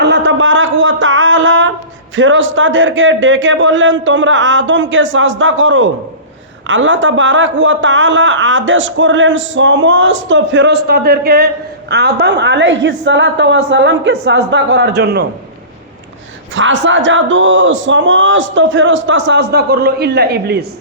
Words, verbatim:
আল্লাহ তাবারাক ওয়া তাআলা ফেরেশতাদেরকে ডেকে বললেন তোমরা আদমকে সাজদা করো। আল্লাহ তাবারাক ওয়া তাআলা আদেশ করলেন সমস্ত ফেরেশতাদেরকে আদম আলাইহিস সালাতু ওয়া সালামকে সাজদা করার জন্য। ফাসাজাদু সমস্ত ফেরেশতা সাজদা করলো ইল্লা ইবলিস।